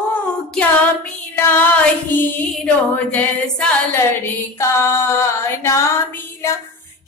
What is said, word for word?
क्या मिला हीरो जैसा लड़का, ना मिला